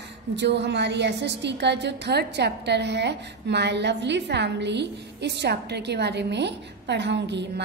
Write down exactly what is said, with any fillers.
जो हमारी S S T का जो थर्ड चैप्टर है माय लवली फैमिली, इस चैप्टर के बारे में पढ़ाऊंगी।